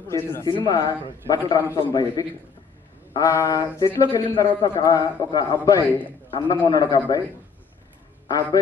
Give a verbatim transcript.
చేసిన సినిమా బట్టల transform biopic. ఆ సెట్ లోకి వెళ్ళిన తర్వాత ఒక ఒక అబ్బాయి, అందంగా ఉన్నాడు ఒక అబ్బాయి. ఆ అబ్బాయి